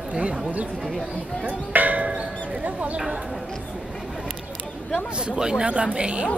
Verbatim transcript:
되게 어제도 되게 약간すごい眺めいいわ。